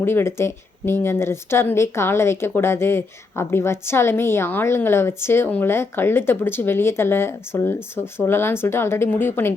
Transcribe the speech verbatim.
முடிவெடுத்தேன். நீங்கள் அந்த ரெஸ்டாரண்ட்டே காலை வைக்கக்கூடாது, அப்படி வச்சாலுமே என் ஆளுங்களை வச்சு உங்களை கழுத்தை பிடிச்சி வெளியே தள்ள சொல் சொ சொல்லலான்னு சொல்லிட்டு ஆல்ரெடி முடிவு பண்ணிட்டேன்.